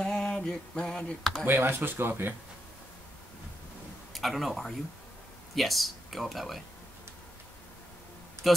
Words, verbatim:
Magic, magic, magic. Wait, am I supposed to go up here? I don't know, are you? Yes, go up that way.